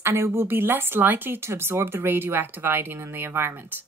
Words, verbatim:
and it will be less likely to absorb the radioactive iodine in the environment.